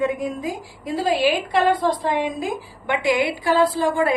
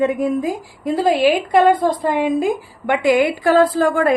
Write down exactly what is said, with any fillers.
జరిగింది. ఇందులో eight colours వస్తాయండి. బట్ ఎయిట్ కలర్స్ లో కూడా